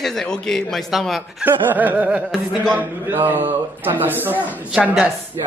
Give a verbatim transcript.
It's like, okay, my stomach. This thing called uh, Candas. Candas. Yeah.